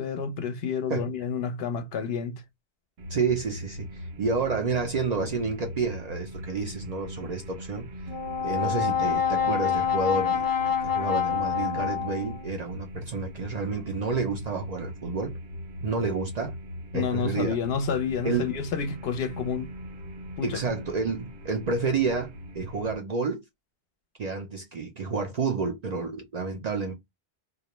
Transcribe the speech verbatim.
pero prefiero dormir en una cama caliente. Sí, sí, sí, sí. Y ahora, mira, haciendo, haciendo hincapié a esto que dices, ¿no? Sobre esta opción, eh, no sé si te, te acuerdas del jugador que jugaba en el Madrid, Gareth Bale, era una persona que realmente no le gustaba jugar al fútbol, no le gusta, él No, no prefería, sabía, no sabía, no sabía. él, Yo sabía que corría como un... Pucha. exacto, él, él prefería eh, jugar golf que antes que, que jugar fútbol, pero lamentablemente